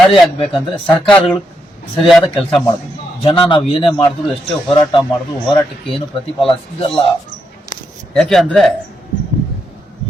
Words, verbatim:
ಜಾರಿ ಆಗ್ಬೇಕಂದ್ರೆ ಸರ್ಕಾರಗಳು ಸರಿಯಾದ ಕೆಲಸ ಮಾಡಬೇಕು. ಜನ ನಾವು ಏನೇ ಮಾಡಿದ್ರು, ಎಷ್ಟೇ ಹೋರಾಟ ಮಾಡಿದ್ರು ಹೋರಾಟಕ್ಕೆ ಏನು ಪ್ರತಿಫಲ ಸಿಗಲ್ಲ. ಯಾಕೆ ಅಂದರೆ